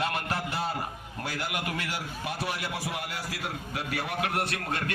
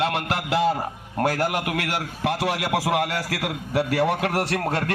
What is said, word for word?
म्हणतात दान मैदानाला तुम्ही जर पाच वाजल्यापासून आले असते तर देवाकडे जशी गर्दी